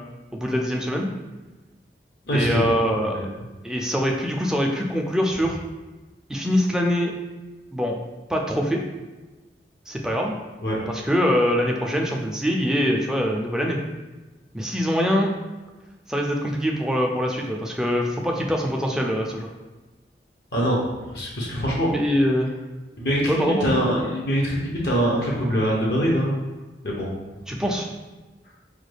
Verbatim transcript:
au bout de la dixième semaine. Ouais, et, euh, et ça aurait pu, du coup, ça aurait pu conclure sur ils finissent l'année, bon, pas de trophée, c'est pas grave, ouais. parce que euh, l'année prochaine, Champions League et tu vois, nouvelle année. Mais s'ils ont rien, ça risque d'être compliqué pour, pour la suite, ouais, parce que faut pas qu'il perde son potentiel à ce jeu. Ah non, parce que, parce que franchement, mais, euh... il mériterait ouais, limite un, un club comme le Real de Madrid. Hein. Mais bon. Tu penses?